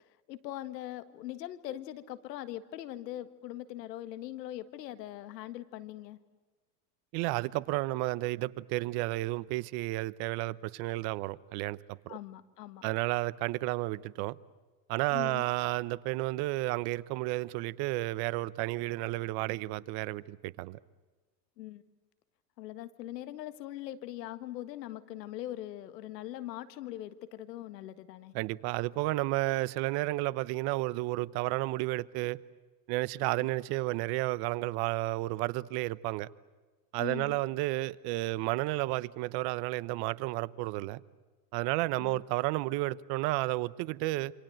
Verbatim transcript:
இப்போ அந்த நிஜம் தெரிஞ்சதுக்கப்புறம், அது எப்படி வந்து குடும்பத்தினரோ, இல்ல நீங்களோ எப்படி அத ஹேண்டில் பண்ணீங்க? இல்ல அதுக்கப்புறம் நம்ம அந்த இத ப தெரிஞ்சு அத எதுவும் பேசி அது தேவையில்லாத பிரச்சனைகள் தான் வரும், கல்யாணத்துக்கு அப்புறம். ஆமா, ஆமா. அதனால அத கண்டுக்கிடாம விட்டுட்டோம். ஆனா, ம். அந்த பெண் வந்து அங்க இருக்க முடியாதுன்னு சொல்லிட்டு, வேற ஒரு தனி வீடு, நல்ல வீடு வாடகைக்கு பார்த்து வேற வீட்டுக்கு போயிட்டாங்க. ம். அவ்வளதான். சில நேரங்கள்ல சூழ்நிலை இப்படி ஆகும்போது, நமக்கு நம்மளே ஒரு ஒரு நல்ல மாற்று முடிவு எடுத்துக்கிறதும் நல்லது தானே! கண்டிப்பா. அது போக நம்ம சில நேரங்கள்ல பார்த்தீங்கன்னா, ஒரு ஒரு தவறான முடிவு எடுத்து நினைச்சுட்டு அத நினைச்சே நெறைய காலங்கள் வா ஒரு வருத்தத்திலேயே இருப்பாங்க. அதனால ம். வந்து அ மனநிலை பாதிக்குமே தவிர, அதனால எந்த மாற்றமும் வரப்போறதில்ல. அதனால நம்ம ஒரு ஆமா. தவறான முடிவு எடுத்துட்டோம்னா, அத ஒத்துக்கிட்டு